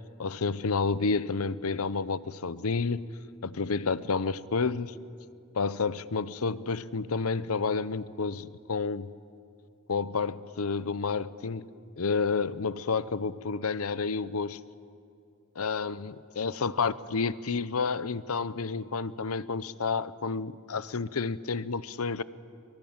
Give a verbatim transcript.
assim ao final do dia também para ir dar uma volta sozinho, aproveitar a tirar umas coisas. Pá, sabes que uma pessoa depois como também trabalha muito com, as- com, com a parte do marketing, eh, uma pessoa acabou por ganhar aí o gosto, ahm, essa parte criativa, então de vez em quando também quando está, quando há assim um bocadinho de tempo, uma pessoa